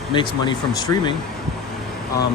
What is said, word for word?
makes money from streaming. Um,